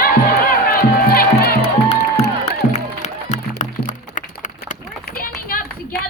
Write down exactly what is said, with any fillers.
standing up together.